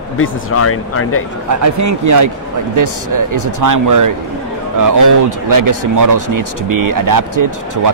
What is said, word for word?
businesses are in are in date? I, I think yeah, like like this uh, is a time where uh, old legacy models needs to be adapted to what